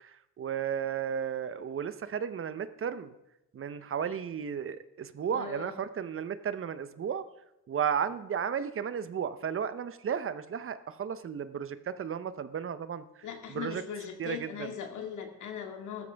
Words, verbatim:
و... ولسه خارج من الميد ترم من حوالي اسبوع. يعني انا مم. خرجت من الميد ترم من اسبوع، وعندي عملي كمان اسبوع، فاللي هو انا مش لاحق مش لاحق اخلص البروجكتات اللي هم طالبينها طبعا. لا احنا مش بروجكتس كتيره بروجكتات، انا جدا. عايزه اقول لك انا بنقعد